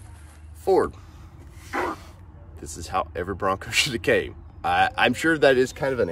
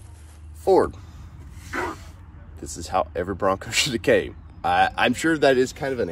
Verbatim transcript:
Ford. This is how every Bronco should have came. I, I'm sure that is kind of an